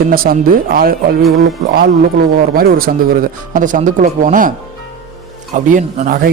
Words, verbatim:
சின்ன சந்து ஆள் ஆள் உள்ளுக்குள்ளே போகிற மாதிரி ஒரு சந்து வருது. அந்த சந்துக்குள்ளே போனால் அப்படியே நகை